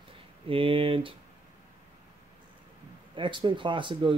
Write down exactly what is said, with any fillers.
And X-Men Classic goes